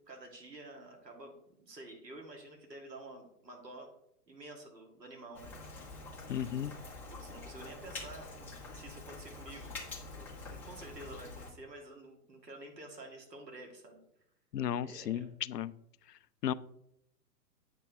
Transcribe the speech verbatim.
cada dia acaba, não sei, eu imagino que deve dar uma, uma dó imensa do, do animal, né? Uhum. Você não consigo nem pensar se isso acontecer comigo. Com certeza vai acontecer, mas eu não, não quero nem pensar nisso tão breve, sabe? Não, é... sim. Não. não.